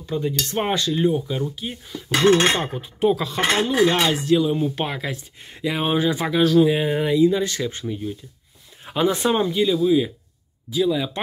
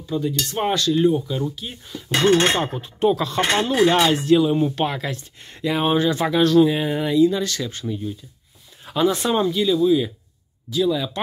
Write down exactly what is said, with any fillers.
продадим с вашей легкой руки. Вы вот так вот только хапанули, а сделаю ему пакость, я вам уже покажу, и на ресепшн идете. А на самом деле вы, делая пакость,